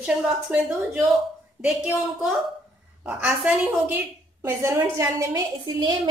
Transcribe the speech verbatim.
description box में दो, जो देख के उनको आसानी होगी मेजरमेंट जानने में, इसीलिए